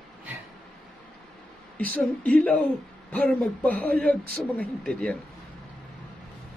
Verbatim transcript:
Isang ilaw para magpahayag sa mga hinteryer.